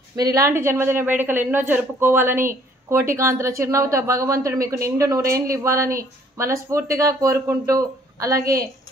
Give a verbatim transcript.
మీరు ఇలాంటి జన్మదిన వేడుకలు ఎన్నో జరుపుకోవాలని, కోటి కాంతుల చిరునవ్వుతో భగవంతుడు మీకు నిండు నూరేండ్లు ఇవ్వాలని మనస్ఫూర్తిగా కోరుకుంటూ, అలాగే